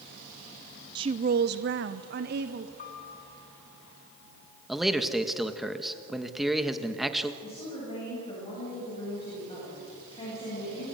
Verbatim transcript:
She rolls round, unable. A later state still occurs, when the theory has been actually